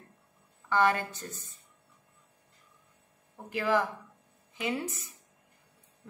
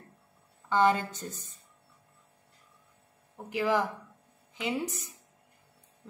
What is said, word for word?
R H S. ஓகேவா? hence